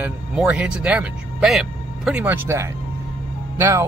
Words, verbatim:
and more hits of damage. Bam! Pretty much that. Now,